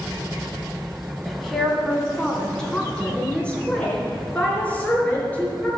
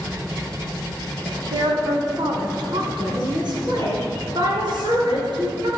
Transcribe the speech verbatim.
Their persona copied in this way by a servant to